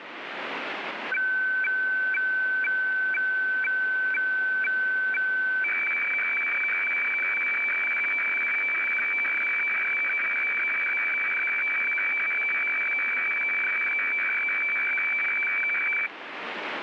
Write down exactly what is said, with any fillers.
(no speech)